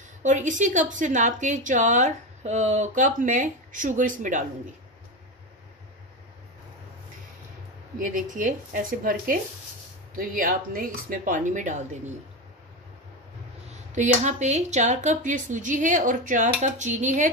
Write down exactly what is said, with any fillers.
और इसी कप से नाप के चार कप मैं शुगर इसमें डालूंगी। ये देखिए ऐसे भर के, तो ये आपने इसमें पानी में डाल देनी है। तो यहाँ पे चार कप ये सूजी है और चार कप चीनी है।